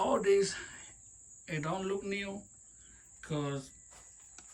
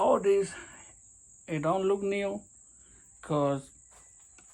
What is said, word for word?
All this, it don't look new, cause